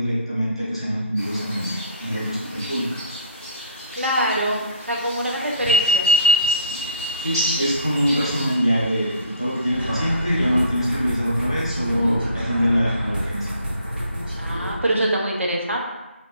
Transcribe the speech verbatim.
directamente el examen de exámenes en los hospitales públicos. Claro, está como una referencia. Sí, es como un resumen ya de, de todo lo que tiene el paciente y luego no tienes que revisar otra vez, solo atender a la urgencia. Ah, pero eso está muy interesante.